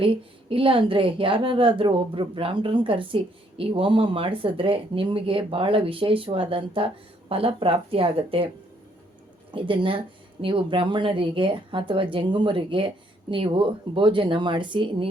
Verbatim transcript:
ಇಲ್ಲ ಅಂದರೆ ಯಾರಾದರೂ ಒಬ್ಬರು ಬ್ರಾಹ್ಮಣರನ್ನ ಕರೆಸಿ ಈ ಹೋಮ ಮಾಡಿಸಿದ್ರೆ ನಿಮಗೆ ಭಾಳ ವಿಶೇಷವಾದಂಥ ಫಲ ಪ್ರಾಪ್ತಿ ಆಗುತ್ತೆ. ಇದನ್ನು ನೀವು ಬ್ರಾಹ್ಮಣರಿಗೆ ಅಥವಾ ಜಂಗಮರಿಗೆ ನೀವು ಭೋಜನ ಮಾಡಿಸಿ